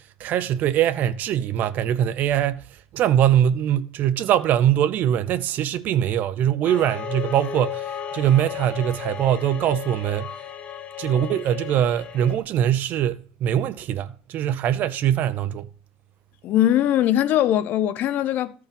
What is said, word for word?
开始对 A I 开始质疑嘛，感觉可能 A I 赚不到那么那么就是制造不了那么多利润，但其实并没有，就是微软这个包括这个 Meta 这个财报都告诉我们，这个微呃这个人工智能是没问题的，就是还是在持续发展当中。嗯，你看这个我我看到这个